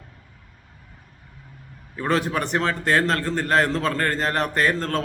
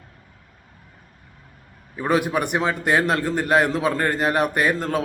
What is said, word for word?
ഇവിടെ വെച്ച് പരസ്യമായിട്ട് തേൻ നൽകുന്നില്ല എന്ന് പറഞ്ഞു കഴിഞ്ഞാൽ ആ തേൻ എന്നുള്ള